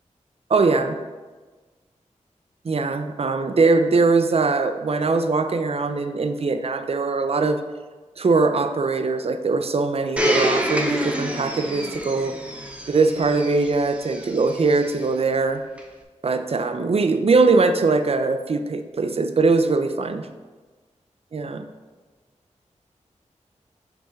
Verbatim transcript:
Oh, yeah. Yeah, um, there there was, uh when I was walking around in in Vietnam, there were a lot of tour operators, like, there were so many, they were offering these different packages to go to this part of Asia, to to go here, to go there, but, um, we we only went to, like, a few pa places, but it was really fun. Yeah.